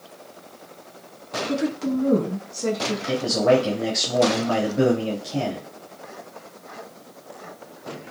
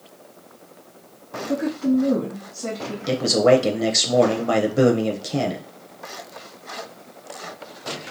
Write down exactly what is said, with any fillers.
Look at the moon, said he. Dick was awakened next morning by the booming of cannon.